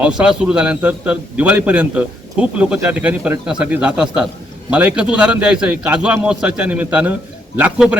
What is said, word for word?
पावसाळा सुरू झाल्यानंतर तर दिवाळीपर्यंत खूप लोक त्या ठिकाणी पर्यटनासाठी जात असतात. मला एकच उदाहरण द्यायचं आहे, काजवा महोत्सवाच्या निमित्तानं लाखो